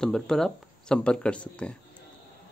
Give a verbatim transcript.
Number पर आप संपर्क कर सकते हैं।